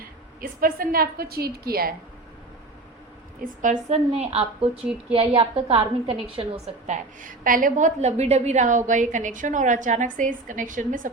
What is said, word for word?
इस पर्सन ने आपको चीट किया है, इस पर्सन ने आपको चीट किया, ये आपका कार्मिक कनेक्शन हो सकता है। पहले बहुत लबी डबी रहा होगा ये कनेक्शन और अचानक से इस कनेक्शन में सब